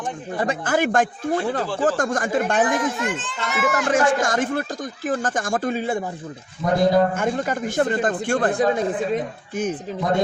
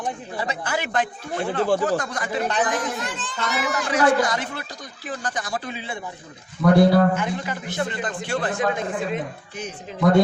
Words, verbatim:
আরে ভাই তুই কথা বুঝ আমি তোর বাইরে লেগেছি এটা তো আমরা এই আরিফুলটা তো কেউ না আমারটা লিলা দে আরিফুলটা আরিফুল কাট হিসাব রে তা কেউ ভাই কি